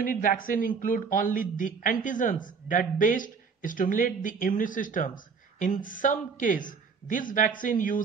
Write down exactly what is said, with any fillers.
unit vaccine include only the antigens that best stimulate the immune systems. In some case, this vaccine use